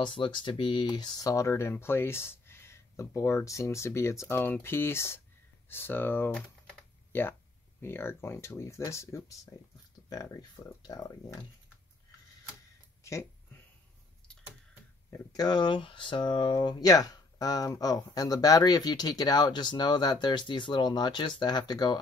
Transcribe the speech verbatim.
This looks to be soldered in place. The board seems to be its own piece. So yeah, we are going to leave this. Oops, I left the battery flipped out again. Okay, there we go. So yeah, um, oh, and the battery, if you take it out, just know that there's these little notches that have to go